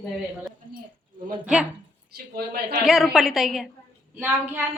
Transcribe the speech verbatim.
घ्या घ्या रुपाली ताई घ्या नाव घ्या.